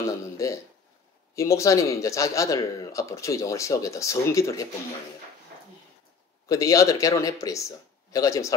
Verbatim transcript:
만났는데 이 목사님이 이제 자기 아들 앞으로 주의종을 세우겠다 성기도를 해본 모양이에요. 근데 이 아들을 결혼해버렸어. 해가 지금